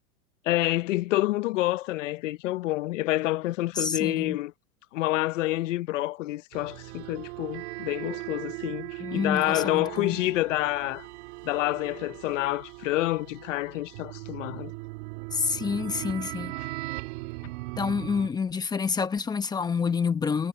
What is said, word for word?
É, e tem- todo mundo gosta, né? Isso aí que é o bom. E eu tava pensando em fazer Sim. uma lasanha de brócolis, que eu acho que fica, tipo, bem gostoso, assim. E Hum, dá, nossa, dá uma muito bom. fugida da, da lasanha tradicional de frango, de carne que a gente tá acostumado. Sim, sim, sim. Dá um, um- um diferencial, principalmente, sei lá, um molhinho branco.